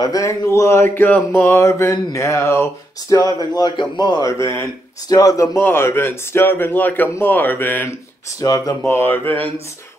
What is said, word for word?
Starving like a Marvin now, starving like a Marvin, starve the Marvin, starving like a Marvin, starve the Marvins.